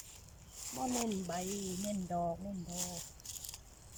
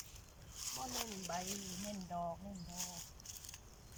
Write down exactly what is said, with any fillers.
บ่เน้นใบเน้นดอกเน้นดอก